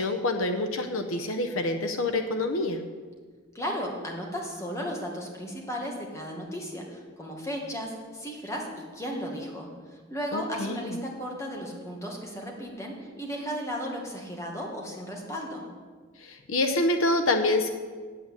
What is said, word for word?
cuando hay muchas noticias diferentes sobre economía? Claro, anota solo los datos principales de cada noticia, como fechas, cifras y quién lo dijo. Luego, Ok. haz una lista corta de los puntos que se repiten y deja de lado lo exagerado o sin respaldo. Y ese método también